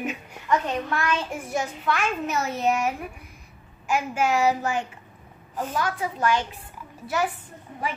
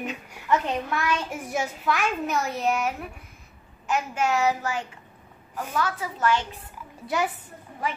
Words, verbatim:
Okay, mine is just five million, and then like lots of likes, just like